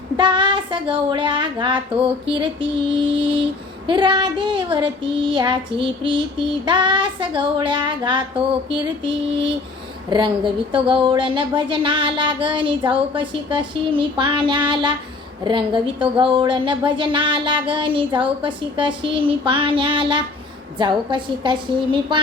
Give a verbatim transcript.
दास गवळ्या गातो कीर्ती, राधेवरती याची प्रीती. दास गवळ्या गातो कीर्ती, रंगवितो गवळण भजनाला गणी जाऊ कशी कशी मी पाण्याला. रंगवितो गवळण भजनाला गणी जाऊ कशी कशी मी पाण्याला. जाऊ कशी कशी मी पा